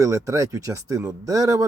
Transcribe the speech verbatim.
Третю частину дерева.